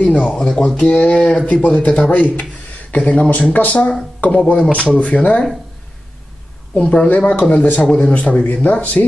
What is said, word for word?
o de cualquier tipo de tetrabrick que tengamos en casa, cómo podemos solucionar un problema con el desagüe de nuestra vivienda, ¿sí?